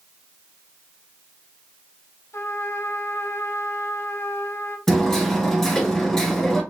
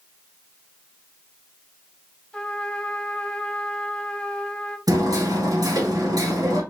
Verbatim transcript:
(no speech)